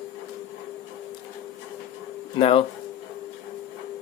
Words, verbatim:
No.